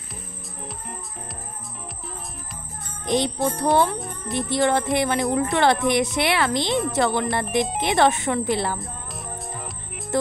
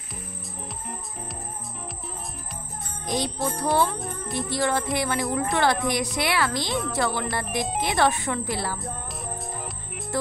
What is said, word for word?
এই প্রথম দ্বিতীয় রথে মানে উল্টো রথে এসে আমি জগন্নাথ দেবকে দর্শন পেলাম।